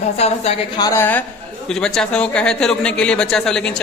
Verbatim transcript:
भसा भसा के खा रहा है। कुछ बच्चा सब वो कहे थे रुकने के लिए, बच्चा सब लेकिन